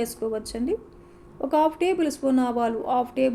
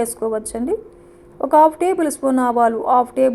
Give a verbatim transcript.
వేసుకోవచ్చండి. ఒక half table spoon ఆవాలు, హాఫ్ టేబుల్